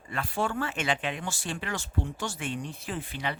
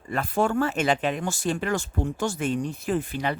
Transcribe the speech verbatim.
La forma en la que haremos siempre los puntos de inicio y final de